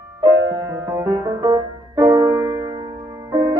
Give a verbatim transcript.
(no speech)